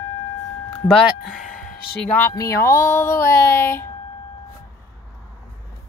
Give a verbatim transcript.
But she got me all the way